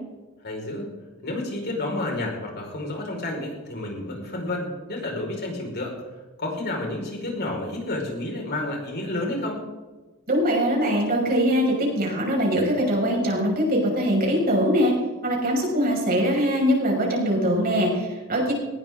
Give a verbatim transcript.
hay dữ. Nếu mà chi tiết đó mờ nhạt hoặc là không rõ trong tranh ấy, thì mình vẫn phân vân, nhất là đối với tranh trừu tượng. Có khi nào mà những chi tiết nhỏ mà ít người chú ý lại mang lại ý nghĩa lớn hay không? Đúng vậy rồi đó bạn, đôi khi ha, chi tiết nhỏ đó là giữ cái vai trò quan trọng trong cái việc mà thể hiện cái ý tưởng nè, hoặc là cảm xúc của họa sĩ đó ha, nhất là với tranh trừu tượng nè. Đó